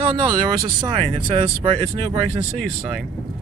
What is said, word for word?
No, no, there was a sign. It says, it's New Bryson City sign.